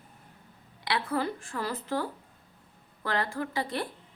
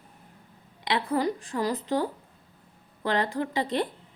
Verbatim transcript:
এখন সমস্ত কলাথোরটাকে